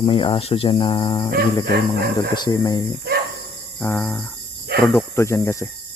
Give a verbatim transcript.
May aso dyan na ilagay mga idol kasi may uh, produkto dyan kasi.